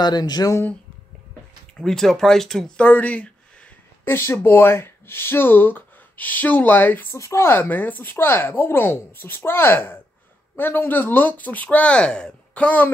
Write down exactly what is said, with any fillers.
Out in June. Retail price two thirty. It's your boy Suge, Shoe Life. Subscribe, man. Subscribe. Hold on. Subscribe. Man, don't just look. Subscribe. Comment.